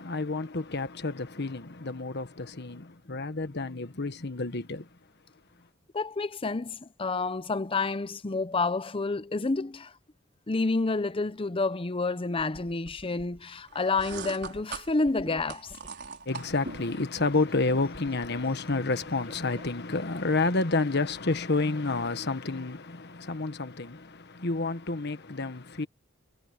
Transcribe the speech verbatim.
I want to capture the feeling, the mood of the scene, rather than every single detail. That makes sense. Um, sometimes more powerful, isn't it? Leaving a little to the viewer's imagination, allowing them to fill in the gaps. Exactly, it's about evoking an emotional response, I think, uh, rather than just showing uh, something, someone something. You want to make them feel.